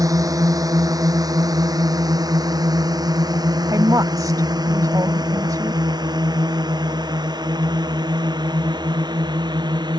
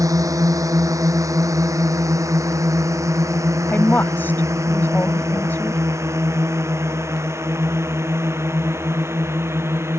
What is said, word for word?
I must, was all he answered.